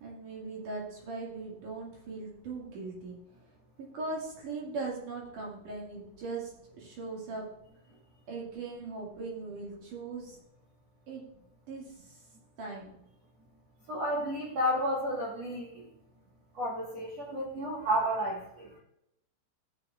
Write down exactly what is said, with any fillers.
and maybe that's why we don't feel too guilty. Because sleep does not complain, it just shows up again, hoping we'll choose it this time. So I believe that was a lovely conversation with you. Have a nice day.